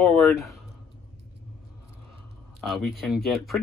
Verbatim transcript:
forward, uh, we can get pretty